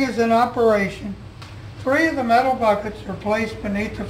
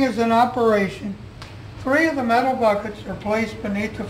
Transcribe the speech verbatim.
is in operation. Three of the metal buckets are placed beneath the